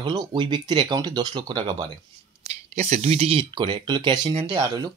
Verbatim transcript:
হলো ওই ব্যক্তির অ্যাকাউন্টে দশ লক্ষ টাকা বাড়ে, ঠিক আছে, দুই দিকে হিট করে, একটা হলো ক্যাশ ইন হ্যান্ডে আর হলো